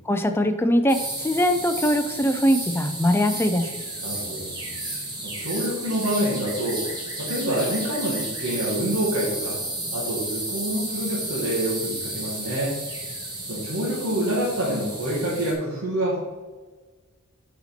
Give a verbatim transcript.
こうした取り組みで自然と協力する雰囲気が生まれやすいです。協力の場面だと、例えば理科の実験や運動会とか、あと図工のプロジェクトでよく見かけますね。協力を促すための声かけや工夫は